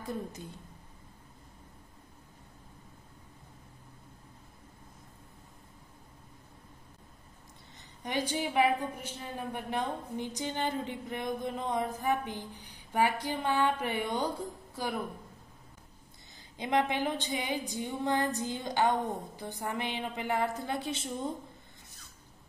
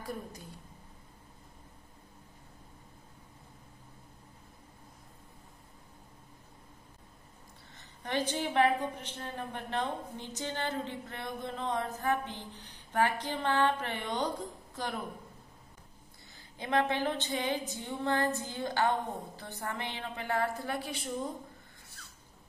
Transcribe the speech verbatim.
आकृती હવે જોઈએ બાળકો પ્રશ્ન નંબર નવ. નીચેના રૂઢિપ્રયોગોનો અર્થ આપી વાક્યમાં પ્રયોગ કરો. એમાં પહેલો છે જીવમાં જીવ આવવો. તો સામે એનો પહેલા અર્થ લખીશું.